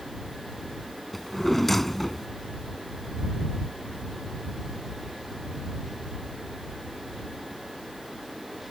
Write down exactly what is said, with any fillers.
(no speech)